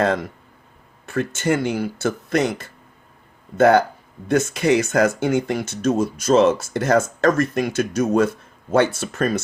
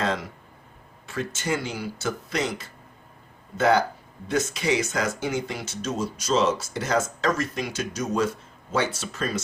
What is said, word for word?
and pretending to think that this case has anything to do with drugs. It has everything to do with white supremacy.